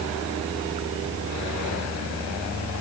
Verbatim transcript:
(no speech)